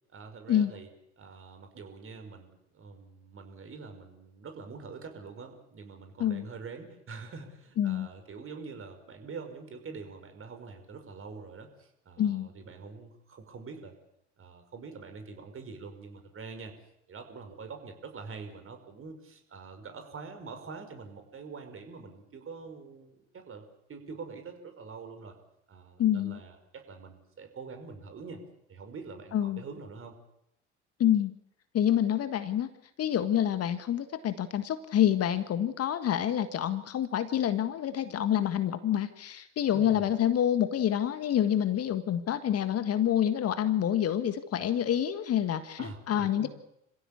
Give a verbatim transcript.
À, thật ra Ừm. thì, à, mặc dù nha mình, ừm, mình nghĩ là mình rất là muốn thử cái cách này luôn á, nhưng mà mình còn đang Ừ. hơi rén. Ừm. Ờ, kiểu, giống như là, bạn biết hông? Giống kiểu cái điều mà bạn đã hông làm từ rất là lâu rồi đó, ờ, Ừm. thì bạn hông không không biết là, ờ, không biết là bạn đang kỳ vọng cái gì luôn. Nhưng mà thực ra nha, thì đó cũng là một cái góc nhìn rất là hay và nó cũng, ờ, gỡ khóa mở khóa cho mình một cái quan điểm mà mình chưa có chắc là chưa chưa có nghĩ tới rất là lâu luôn rồi. Ờ, nên Ừm. là chắc là mình sẽ cố gắng mình thử nha, thì hổng biết là bạn còn Ừ. cái hướng nào nữa hông? Ừm, thì như mình nói với bạn á, ví dụ như là bạn không biết cách bày tỏ cảm xúc thì bạn cũng có thể là chọn không phải chỉ lời nói, bạn có thể chọn làm bằng hành động mà. Ví dụ như là bạn Ừm. có thể mua một cái gì đó, ví dụ như mình ví dụ gần Tết này nè, bạn có thể mua những cái đồ ăn bổ dưỡng vì sức khỏe như yến hay là, À, ờ, những cái yến.